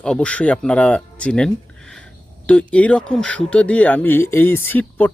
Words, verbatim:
অবশ্যই আপনারা চিনেন। তো এই রকম সুতো দিয়ে আমি এই সিট